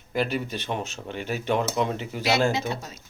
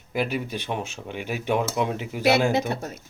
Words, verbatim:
পেটের ভিতরে সমস্যা করে, এটা একটু আমার কমেন্টে কেউ জানায় তো।